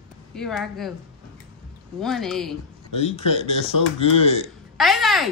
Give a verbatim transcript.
Here I go. One egg. Oh, you cracked that so good. Ain't I?